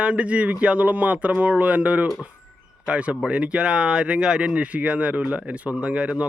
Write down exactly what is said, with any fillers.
അല്ലാണ്ട് ജീവിക്കുക എന്നുള്ളത് മാത്രമേ ഉള്ളൂ എൻ്റെ ഒരു കാഴ്ചപ്പാട്. എനിക്കൊരാരും കാര്യം അന്വേഷിക്കാൻ നേരമില്ല, എനിക്ക് സ്വന്തം കാര്യം നോക്കാം.